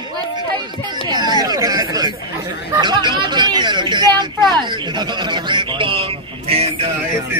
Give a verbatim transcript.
Let's pay attention. I mean, down front. And uh, it's